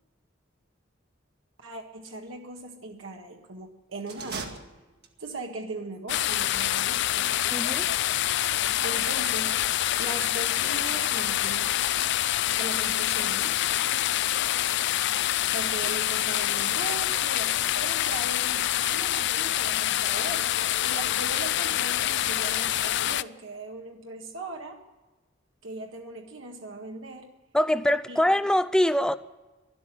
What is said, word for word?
a echarle cosas en cara y como enojado. Tú sabes que él tiene un negocio. Ujú. Entonces, las personas de la construcción, porque él encuentra el negocio, y la primera persona que ya nos salió, que es una impresora, que ya tengo una esquina, se va a vender. Ok, pero ¿cuál es el motivo?